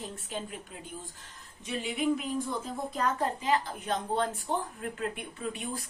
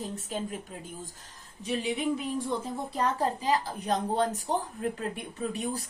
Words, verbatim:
Things can reproduce. जो living beings होते हैं वो क्या करते हैं, यंग वंस को रिप्रोड्यूस